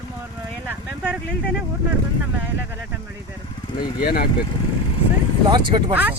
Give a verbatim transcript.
ಎಲ್ಲ ಮೆಂಬರ್ಗಳಿಲ್ದೇನೆ ಊರ್ನವ್ರು ಬಂದು ನಮ್ಮ ಎಲ್ಲ ಗಲಾಟೆ ಮಾಡಿದ್ದಾರೆ. ಈಗ ಏನಾಗಬೇಕು? ಲಾರ್ಜ್ ಕಟ್ ಮಾಡಿ